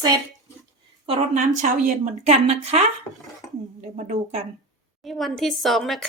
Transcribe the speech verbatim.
เสร็จก็รดน้ำเช้าเย็นเหมือนกันนะคะเดี๋ยวมาดูกันนี่วันที่สองนะคะ